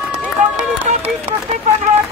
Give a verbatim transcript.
Et dans le militantisme stéphanois.